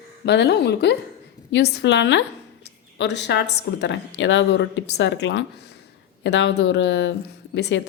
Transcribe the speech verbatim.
பதிலாக உங்களுக்கு யூஸ்ஃபுல்லான ஒரு ஷார்ட்ஸ் கொடுத்துறேன். ஏதாவது ஒரு டிப்ஸாக இருக்கலாம், ஏதாவது ஒரு விஷயத்தை